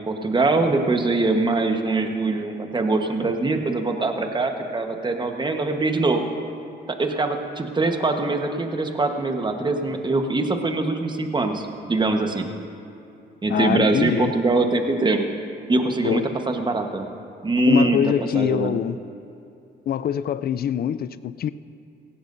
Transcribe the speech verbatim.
Portugal, depois eu ia mais junho, julho, até agosto no Brasil, depois eu voltava para cá, ficava até novembro, novembro ia de novo. Tá, eu ficava tipo três, quatro meses aqui, três, quatro meses lá. Três, eu, isso foi nos últimos cinco anos, digamos assim. Entre Ah, Brasil e entendi. Portugal o tempo inteiro. E eu consegui muita passagem barata. Uma Muita coisa que passagem barata. eu, uma coisa que eu aprendi muito, tipo, que